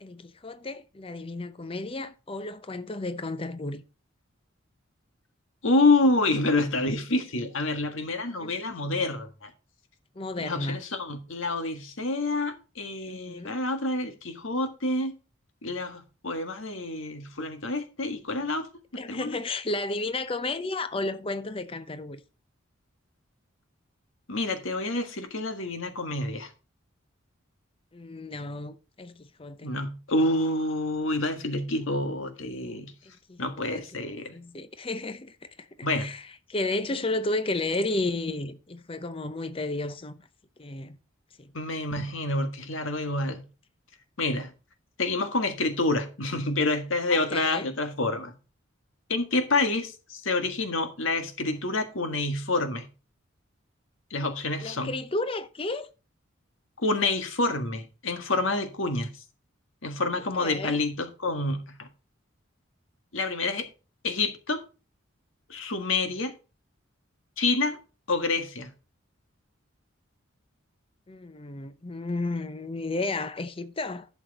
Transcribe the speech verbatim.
El Quijote, la Divina Comedia o los cuentos de Canterbury. Uy, pero está difícil. A ver, la primera novela moderna. Las Moderna. opciones son La Odisea, eh, Ujú. ¿cuál era la otra? El Quijote, los poemas de fulanito este, ¿y cuál era la otra? La segunda. ¿La Divina Comedia o los cuentos de Canterbury? Mira, te voy a decir que la Divina Comedia. No, el Quijote. No. Uy, iba a decir el Quijote. El No puede Quijote, ser. sí. Bueno, Que de hecho yo lo tuve que leer y, y fue como muy tedioso, así que sí. me imagino porque es largo igual. Mira, seguimos con escritura, pero esta es de otra, de Ok. otra forma. ¿En qué país se originó la escritura cuneiforme? Las opciones ¿La son escritura qué? cuneiforme, en forma de cuñas, en forma como de Ok. palitos con... ajá. La primera es Egipto, Sumeria, China o Grecia. Mm, mm, ni idea. ¿Egipto?